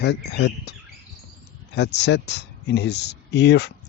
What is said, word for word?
head headset in his ear